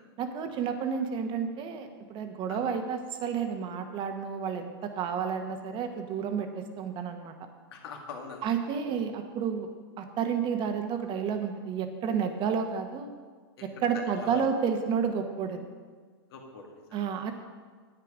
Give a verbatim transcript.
నాకు చిన్నప్పటి నుంచి ఏంటంటే, ఇప్పుడు గొడవ అయితే అస్సలు నేను మాట్లాడను. వాళ్ళెంత కావాలన్నా సరే అట్లా దూరం పెట్టేస్తూ ఉంటాననమాట. అవునా? అయితే అప్పుడు 'అత్తారింటికి దారేదిలో' ఒక డైలాగ్ ఉంటది. ఎక్కడ నెగ్గాలో కాదు, ఎక్కడ ఎక్కడ తగ్గాలో తగ్గాలో తెలిసినోడు గొప్పోడని. గొప్పోడు ఆ! నిజంగా. అద్